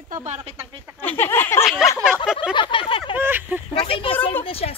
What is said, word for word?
Ito, para kitang-kita ka. Kasi na-save na siya.